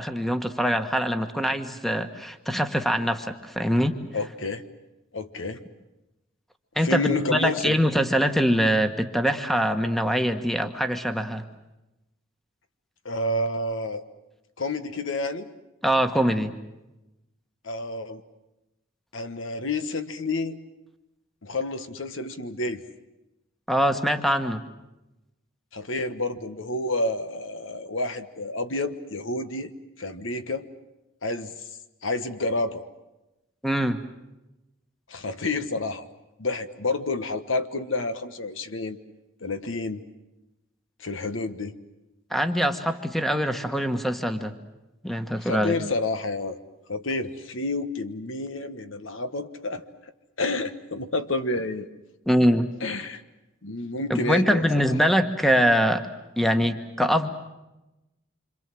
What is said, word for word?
آخر اليوم تتفرج على الحلقة لما تكون عايز آه، تخفف عن نفسك، فاهمني؟ اوكي اوكي. انت في انه بالنسبة لك ايه كموسم، المسلسلات اللي بتتابعها من النوعية دي او حاجة شبهها؟ آه كوميدي كده يعني. اه، كوميدي. آه انا ريسنتلي مخلص مسلسل اسمه ديف. اه، سمعت عنه. خطير برضه، اللي هو آه واحد ابيض يهودي في امريكا، عايز عايز يبقى رابر. امم. خطير صراحة، ضحك برضه. الحلقات كلها خمسة وعشرين ثلاثين في الحدود دي. عندي اصحاب كتير قوي رشحوا لي المسلسل ده اللي انت بتقول خطير عليه. صراحة يا مان. خطير، فيه كمية من العبط ما طبيعية. ممكن وانت اي بالنسبة انصحك. لك آه، يعني كأب